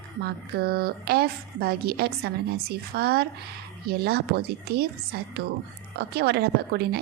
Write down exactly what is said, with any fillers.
maka F bagi X sama dengan sifar ialah positif satu. Okey, awak dah dapat koordinat